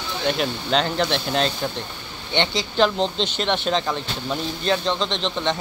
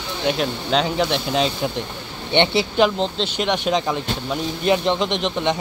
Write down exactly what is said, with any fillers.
দেখেন লেহেঙ্গা দেখেন একসাথে এক একটার মধ্যে সেরা সেরা কালেকশন, মানে ইন্ডিয়ার জগতে যত লেহেঙ্গা